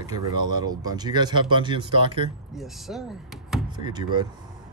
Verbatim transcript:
Get rid of all that old bungee. You guys have bungee in stock here? Yes, sir. Figured you would.